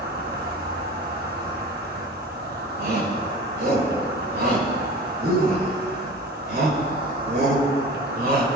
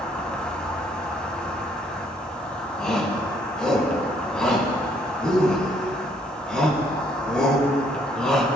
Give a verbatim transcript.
Huh?